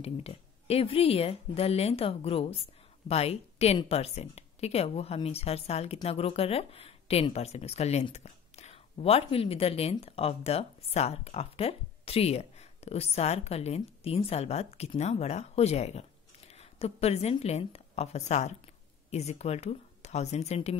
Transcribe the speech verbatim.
Centimetre. Every year the length of gross by ten percent. ठीक है, वो हमेशा हर साल कितना ग्रो कर रहा है, टेन परसेंट उसका लेंथ का। What will be the length of the shark after three year. तो उस शार्क का लेंथ तीन साल बाद कितना बड़ा हो जाएगा। तो present length of a shark is equal two thousand centimetre.